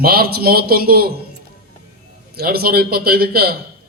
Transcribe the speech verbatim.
March ಮೂವತ್ತೊಂದು ಎರಡು ಸಾವಿರದ ಇಪ್ಪತ್ತೈದಕ್ಕೆ